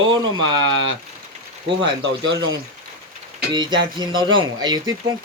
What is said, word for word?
Ô nó mà cô phải tổ cho dùng vì cha chín tao rong, ai yêu thích không?